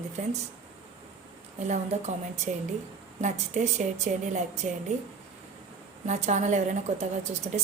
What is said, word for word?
Friends ఎలా ఉందో comment చేయండి, నచ్చితే షేర్ చేయండి, లైక్ చేయండి. నా ఛానల్ ఎవరైనా కొత్తగా చూస్తుంటే